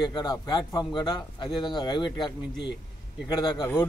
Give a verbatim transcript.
ఇక్కడ ప్లాట్ఫామ్ కూడా అదేవిధంగా రైల్వే ట్రాక్ నుంచి ఇక్కడ దాకా రోడ్